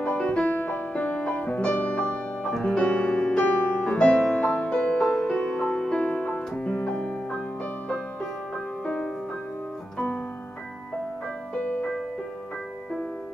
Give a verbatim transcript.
(no speech)